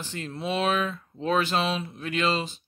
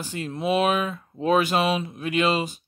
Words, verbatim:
see more Warzone videos.